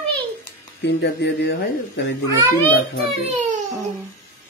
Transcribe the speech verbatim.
তিনটা দিয়ে দিয়ে হয় তাহলে দিনে তিনবার খাবার দিই।